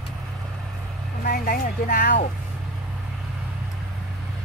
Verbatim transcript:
Hôm nay anh đánh ở trên ao.